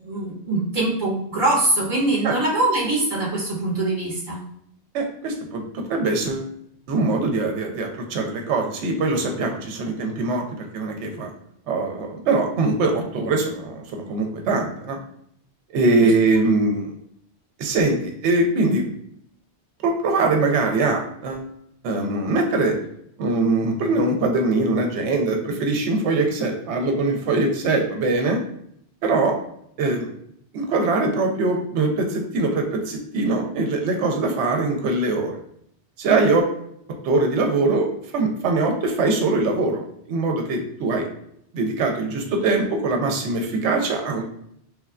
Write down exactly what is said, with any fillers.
un un tempo grosso, quindi non Eh. l'avevo mai vista da questo punto di vista. Eh, questo po potrebbe essere un modo di a di a di approcciare le cose. Sì, poi lo sappiamo, ci sono i tempi morti perché non è che fa uhm, però comunque otto ore sono sono comunque tante, no. Ehm, senti, e quindi pro provare magari a, uhm, uhm, mettere mhmm, prendere un quadernino, un'agenda, preferisci un foglio Excel, farlo con il foglio Excel, va bene, però, ehm, inquadrare proprio, uhm, pezzettino per pezzettino, e le le cose da fare in quelle ore. Se hai otto ore di lavoro, fan fanne otto e fai solo il lavoro, in modo che tu hai dedicato il giusto tempo con la massima efficacia a un